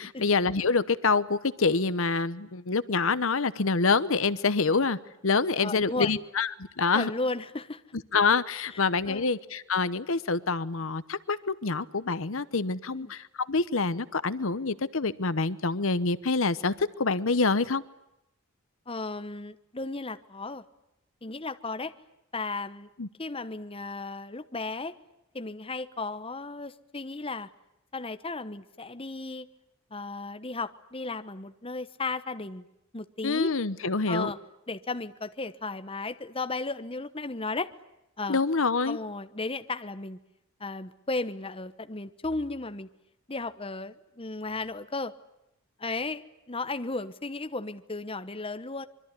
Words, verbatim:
Bây giờ là hiểu được cái câu của cái chị gì mà, ừm, lúc nhỏ nói là "Khi nào lớn thì em sẽ hiểu ha, lớn thì em Ờ, sẽ được đúng rồi, đi." Đó, đó. chuẩn luôn. Đó, mà bạn nghĩ Ờ. đi, ờ, những cái sự tò mò, thắc mắc lúc nhỏ của bạn á, thì mình hông Ừm. hông biết là nó có ảnh hưởng gì tới cái việc mà bạn chọn nghề nghiệp hay là sở thích của bạn bây giờ hay không? Ờm, đương nhiên là có rồi, mình nghĩ là có đấy. Và Ừm. khi mà mình, ờ, lúc bé ấy, thì mình hay có suy nghĩ là sau này chắc là mình sẽ đi, ờ, đi học, đi làm ở một nơi xa gia đình một tí, Ừm, hiểu, hiểu. ờ, để cho mình có thể thoải mái, tự do bay lượn như lúc nãy mình nói đấy. Ờ, Đúng xong rồi. rồi đến hiện tại là mình, ờ, quê mình là ở tận miền Trung nhưng mà mình đi học ở, ừm, ngoài Hà Nội cơ. Ấy, nó ảnh hưởng suy nghĩ của mình từ nhỏ đến lớn luôn.